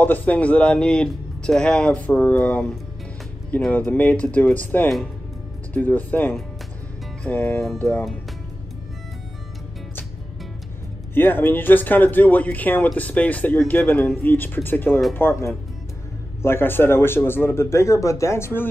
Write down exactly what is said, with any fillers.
all the things that I need to have for, um, you know, the maid to do its thing, to do their thing. And, um, yeah, I mean, you just kind of do what you can with the space that you're given in each particular apartment. Like I said, I wish it was a little bit bigger, but that's really